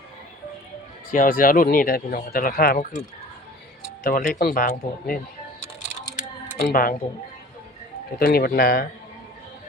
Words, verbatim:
เสียวเสียวรุ่นนี้ได้พี่น้องแต่ราคามันคือแต่ว่าเล็กมันบางโพดนี่มันบางโพดแต่ตัวนี้มันหนา